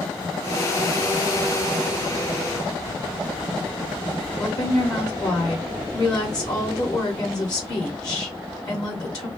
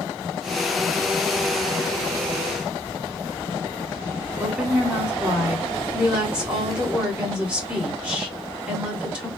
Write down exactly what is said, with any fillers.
Open your mouth wide, relax all the organs of speech, and let the